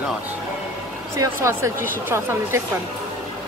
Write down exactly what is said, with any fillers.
Nice. See, that's why I said you should try something different.